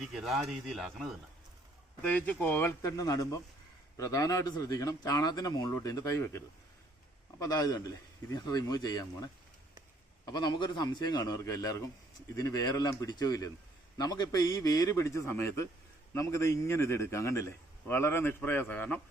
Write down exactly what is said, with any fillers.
എല്ലാ രീതിയിലാക്കണം തന്നെ. പ്രത്യേകിച്ച് കോവൽത്തണ്ട് നടുമ്പം പ്രധാനമായിട്ട് ശ്രദ്ധിക്കണം, ചാണകത്തിൻ്റെ മുകളിലോട്ട് ഇതിൻ്റെ തൈ വെക്കരുത്. അപ്പോൾ അതായത് കണ്ടില്ലേ, ഇത് ഞാൻ റിമൂവ് ചെയ്യാൻ പോണേ. അപ്പോൾ നമുക്കൊരു സംശയം കാണുമായിരിക്കും എല്ലാവർക്കും, ഇതിന് വേരെല്ലാം പിടിച്ചോ ഇല്ലെന്ന്. നമുക്കിപ്പോൾ ഈ വേര് പിടിച്ച സമയത്ത് നമുക്കിത് ഇങ്ങനെ ഇത് എടുക്കാം, കണ്ടില്ലേ, വളരെ നിഷ്പ്രയാസം. കാരണം